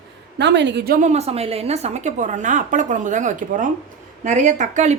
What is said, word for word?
நாம் இன்றைக்கி ஜோமம்மா சமையலில் என்ன சமைக்க போகிறோன்னா அப்பள குழம்பு தாங்க வைக்க போகிறோம். நிறைய தக்காளி